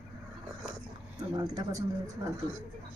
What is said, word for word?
বালতিটা পছন্দ হয়েছে, বালতি।